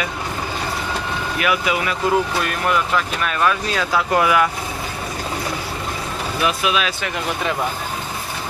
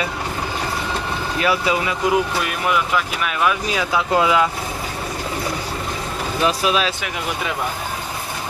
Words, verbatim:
jel te, u neku ruku i možda čak i najvažnije, tako da za sada je sve kako treba.